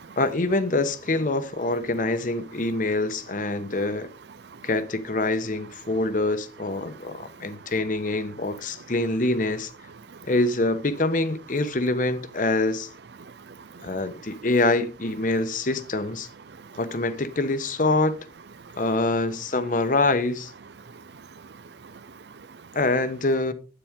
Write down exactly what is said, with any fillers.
Uh, even the skill of organizing emails and uh, categorizing folders or uh, maintaining inbox cleanliness is uh, becoming irrelevant as uh, the A I email systems automatically sort, uh, summarize, and uh,